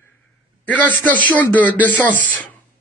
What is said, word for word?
Irradiation de d'essence.